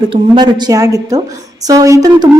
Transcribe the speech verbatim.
ತುಂಬ ರುಚಿಯಾಗಿತ್ತು. ಸೊ ಇದನ್ನು ತುಂಬ